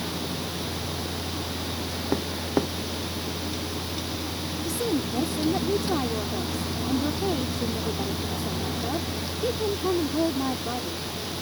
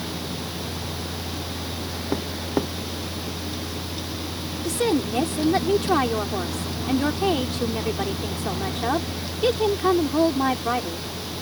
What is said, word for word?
Descend, miss, and let me try your horse. And your page, whom everybody thinks so much of, bid him come and hold my bridle.